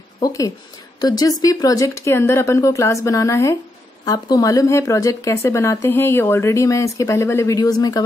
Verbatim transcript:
okay, तो जिस भी प्रोजेक्ट के अंदर अपन को क्लास बनाना है, आपको मालूम है प्रोजेक्ट कैसे बनाते हैं, ये ऑलरेडी मैं इसके पहले वाले वीडियोज में कवर